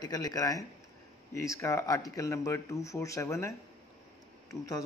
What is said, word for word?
Article लेकर आए। ये इसका article number two four seven है टू थाउजेंड